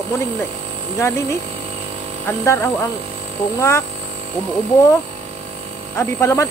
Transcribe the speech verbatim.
Muning na ngani ni andar aw ang kungak, ubo-ubo, abi palaman